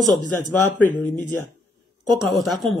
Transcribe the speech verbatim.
of the time tí bá pray lórí media kọ́kàn ọ̀tá kàn